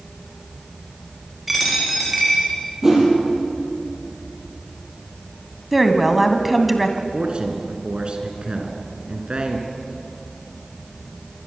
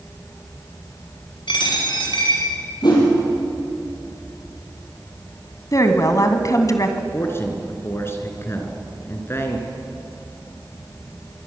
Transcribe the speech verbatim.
Very well, I will come directly. Fortune before us had come, and fame